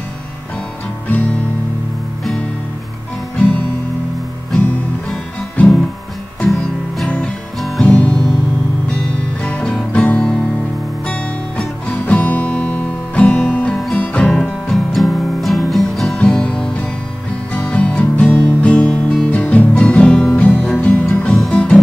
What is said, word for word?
(no speech)